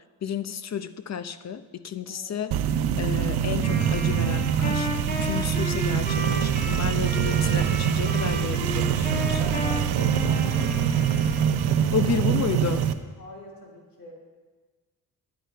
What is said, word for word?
Birincisi çocukluk aşkı, ikincisi e, en çok acı veren aşk, üçüncüsü ise gerçek aşk. Bunlarla ilgili mesela kaçıncıya kadar görebiliyor musunuz? O bir bu muydu?